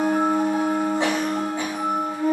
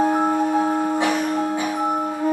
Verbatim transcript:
(no speech)